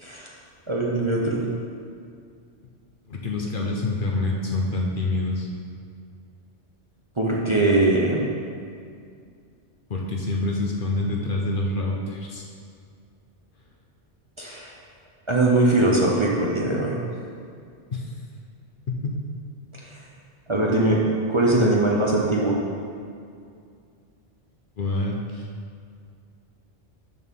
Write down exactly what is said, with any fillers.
A ver, dime otro. Porque los cables a internet son tan tímidos. Porque, Porque siempre se esconden detrás de los routers. ah, es muy filosófico el día de hoy. A ver, dime, ¿cuál es el animal más antiguo? What?